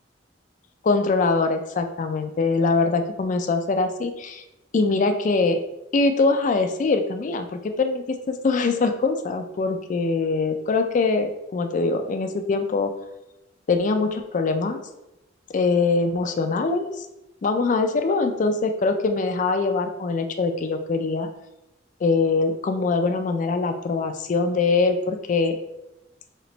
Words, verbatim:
Controlador, exactamente. La verdad que comenzó a ser así. Y mira que, y tú vas a decir, Camila, ¿por qué permitiste todas esas cosas? Porque creo que, como te digo, en ese tiempo tenía muchos problemas eh, emocionales, vamos a decirlo. Entonces creo que me dejaba llevar con el hecho de que yo quería eh, como de alguna manera la aprobación de él, porque